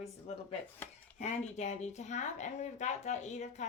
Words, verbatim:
Always a little bit handy dandy to have. And we've got the Eight of Cups.